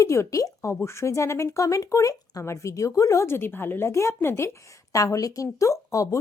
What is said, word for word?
ভিডিওটি অবশ্যই জানাবেন কমেন্ট করে। আমার ভিডিওগুলো যদি ভালো লাগে আপনাদের তাহলে কিন্তু অবশ্যই